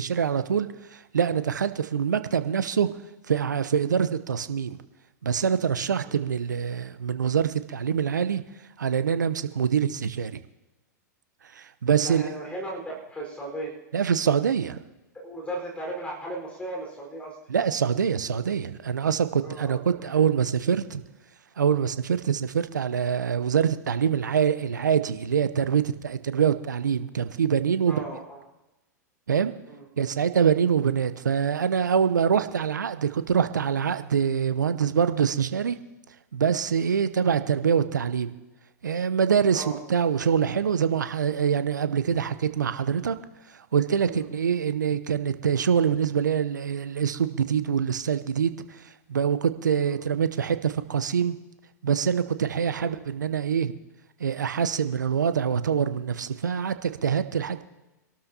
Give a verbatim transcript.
الشارع على طول، لا انا دخلت في المكتب نفسه في في اداره التصميم، بس انا ترشحت من من وزاره التعليم العالي على ان انا امسك مدير استشاري. بس هنا في السعوديه؟ لا في السعوديه. وزاره التعليم العالي المصريه ولا السعوديه قصدي؟ لا السعوديه السعوديه. انا اصلا كنت انا كنت اول ما سافرت اول ما سافرت سافرت على وزاره التعليم العادي اللي هي تربيه التربيه والتعليم، كان في بنين وبنات. فاهم؟ كان ساعتها بنين وبنات، فانا اول ما رحت على عقد كنت رحت على عقد مهندس برضه استشاري، بس ايه تبع التربيه والتعليم، إيه مدارس وبتاع وشغل حلو زي ما يعني قبل كده حكيت مع حضرتك، قلت لك ان ايه ان كانت شغل بالنسبه لي الاسلوب جديد والستايل جديد، وكنت اترميت في حته في القصيم، بس انا كنت الحقيقه حابب ان انا ايه احسن من الوضع واطور من نفسي، فقعدت اجتهدت لحد